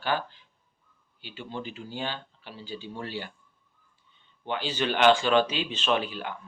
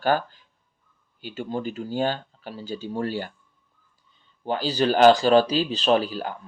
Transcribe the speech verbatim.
maka hidupmu di dunia akan menjadi mulia. Wa izul akhirati bisolihil a'mal.